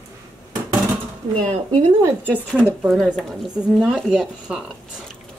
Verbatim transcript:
Now, even though I've just turned the burners on, this is not yet hot.